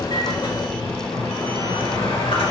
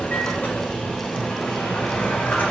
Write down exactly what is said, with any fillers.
(no speech)